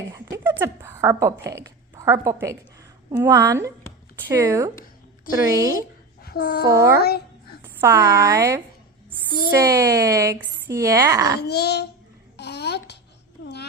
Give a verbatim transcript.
I think that's a purple pig. Purple pig. One, two, three, four, five, six. Yeah.